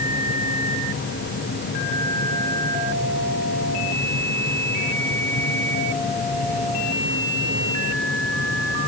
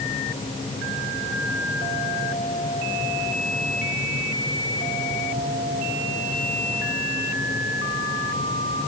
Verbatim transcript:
(no speech)